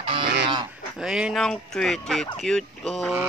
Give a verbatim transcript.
Ayun ang pretty cute, oh.